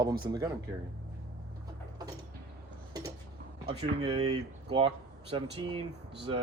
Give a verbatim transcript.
albums than the gun I'm carrying. I'm shooting a Glock seventeen. This is a